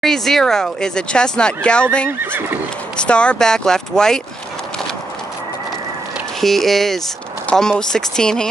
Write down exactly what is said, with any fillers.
three zero is a chestnut gelding, star back left white. He is almost sixteen hands.